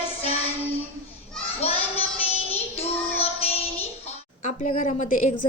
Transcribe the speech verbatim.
आपल्या घरामध्ये एक